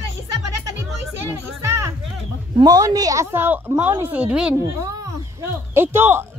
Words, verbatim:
Isa pa na kaniboy siya ng isa. Mao ni asaw, mao ni si Edwin. Oh. Ito